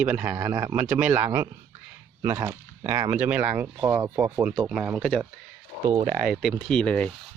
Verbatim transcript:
มีปัญหานะครับมันจะไม่หลังนะครับอ่ามันจะไม่หลังพอพอฝนตกมามันก็จะโตได้เต็มที่เลย